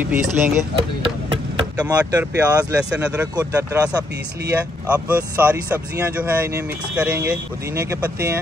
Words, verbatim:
Piece लेंगे। टमाटर, प्याज, लहसुन, अदरक को दरदरा सा पीस लिया है। अब सारी सब्जियां जो है इन्हें मिक्स करेंगे। पुदीने के पत्ते हैं,